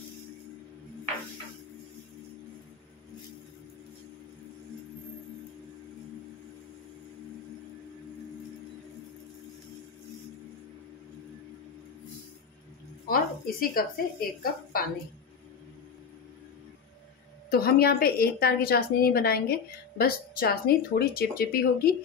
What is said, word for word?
और इसी कप से एक कप पानी। तो हम यहाँ पे एक तार की चाशनी नहीं बनाएंगे, बस चाशनी थोड़ी चिपचिपी होगी